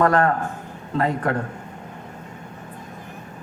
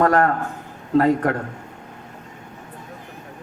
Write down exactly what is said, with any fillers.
मला नाही कळत.